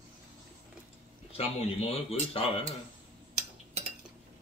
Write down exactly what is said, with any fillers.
三毛二毛嗰啲稍涼啊。